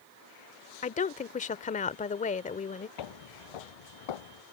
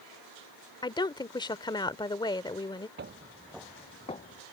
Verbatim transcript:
I don't think we shall come out by the way that we went in.